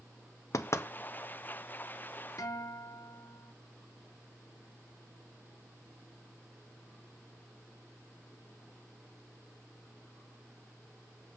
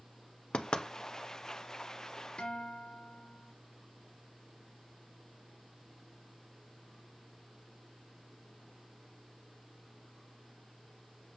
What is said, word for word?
(no speech)